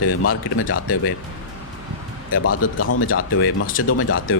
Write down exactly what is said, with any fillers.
हुए, मार्केट में जाते हुए, इबादत गाहों में जाते हुए, मस्जिदों में जाते हुए